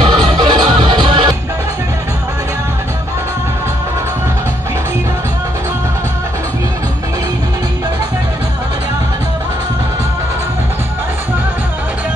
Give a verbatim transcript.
(no speech)